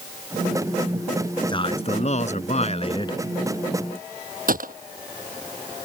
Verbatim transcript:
Now, if the laws are violated,